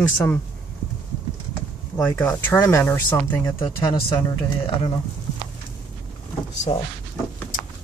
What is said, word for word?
some like a tournament or something at the tennis center today. I don't know. So